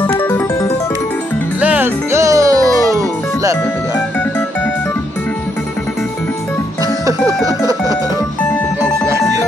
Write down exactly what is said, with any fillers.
Let's go! Slap it, nigga. Don't slap you.